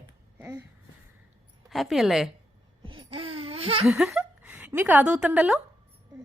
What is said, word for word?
Happy അല്ലേ? ഇനി കാതുകുത്തണ്ടല്ലോ?